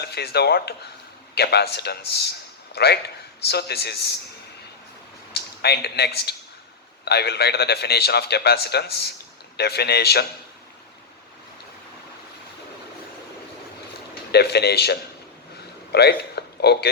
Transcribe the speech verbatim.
is the what? Capacitance, right? So this is, and next I will write the definition of capacitance. Definition, definition, right? Okay.